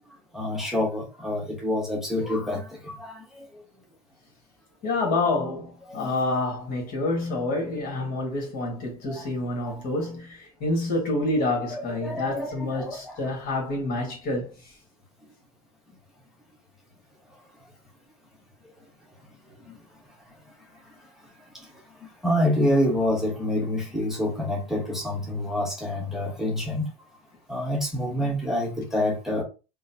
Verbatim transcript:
uh, shower. Uh, it was absolutely breathtaking. Yeah, wow. Uh, Meteor Shower. I'm always wanted to see one of those in so truly dark sky. That must uh, have been magical. Uh, it really was. It made me feel so connected to something vast and uh, ancient. Uh, it's movement like that. Uh,